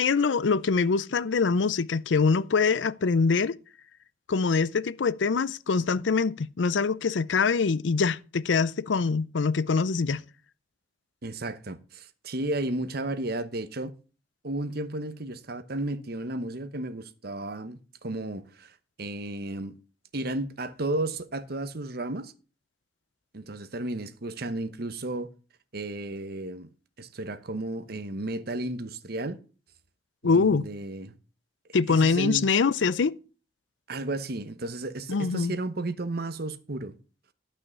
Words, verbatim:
es lo, lo que me gusta de la música, que uno puede aprender como de este tipo de temas constantemente. No es algo que se acabe y, y ya, te quedaste con, con lo que conoces y ya. Exacto. Sí, hay mucha variedad. De hecho, hubo un tiempo en el que yo estaba tan metido en la música que me gustaba como eh, ir a, a todos, a todas sus ramas. Entonces terminé escuchando incluso, eh, esto era como eh, metal industrial, Uh, donde tipo ese es Nine Inch el, Nails y así. algo así. Entonces, es- esto sí Ujú. era un poquito más oscuro.